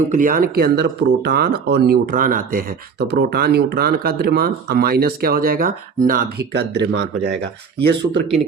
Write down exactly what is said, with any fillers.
Nucleon के अंदर proton और न्यूट्रॉन आते हैं, तो प्रोटॉन न्यूट्रॉन का द्रव्यमान माइनस क्या हो जाएगा, नाभिक का द्रव्यमान हो जाएगा। ये सूत्र किन